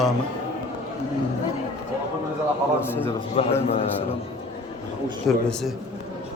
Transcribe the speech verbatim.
Türbesi.